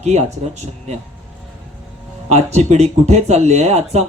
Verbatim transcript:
की आचरण शून्य. आजची पिढी कुठे चालली आहे, आजचा